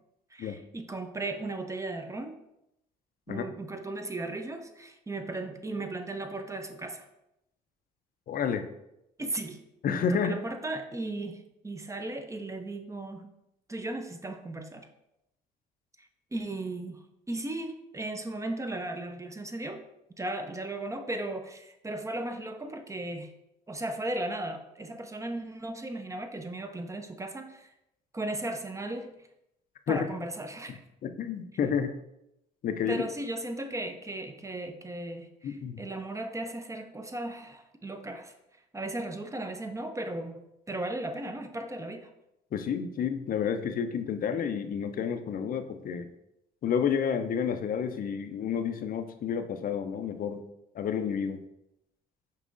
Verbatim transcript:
Ya. y compré una botella de ron, un, Ajá. un cartón de cigarrillos y me, plan- y me planté en la puerta de su casa. Órale. Y sí, toqué la puerta y, y sale y le digo, tú y yo necesitamos conversar. Y, y sí, en su momento la, la relación se dio, ya, ya luego no, pero, pero fue lo más loco porque, o sea, fue de la nada. Esa persona no se imaginaba que yo me iba a plantar en su casa con ese arsenal para conversar. De que Pero sí, yo siento que, que, que, que el amor te hace hacer cosas locas. A veces resultan, a veces no, pero, pero vale la pena, ¿no? Es parte de la vida. pues sí, sí, la verdad es que sí hay que intentarle y, y no quedarnos con la duda porque pues luego llegan, llegan las edades y uno dice, no, pues qué hubiera pasado, ¿no? Mejor haberlo vivido.